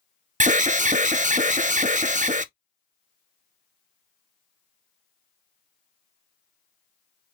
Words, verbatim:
(no speech)